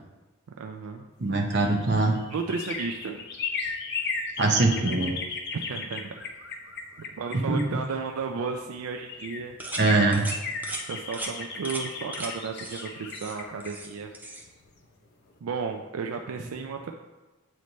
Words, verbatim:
Aham. O mercado tá Nutricionista. assertivo. Quando falou que tem uma demanda boa assim, hoje em dia, É, o pessoal tá muito focado nessa de nutrição, academia. Bom, eu já pensei em uma